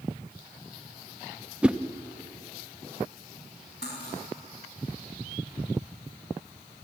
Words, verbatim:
(no speech)